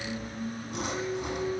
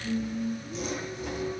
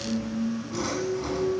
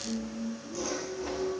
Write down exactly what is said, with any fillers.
(no speech)